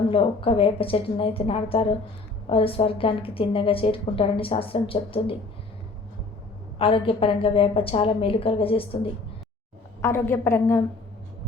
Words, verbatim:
ఒక్క వేప చెట్టును అయితే నాటుతారో వారు స్వర్గానికి తిన్నగా చేరుకుంటారని శాస్త్రం చెప్తుంది. ఆరోగ్యపరంగా వేప చాలా మేలు కలుగజేస్తుంది. ఆరోగ్యపరంగా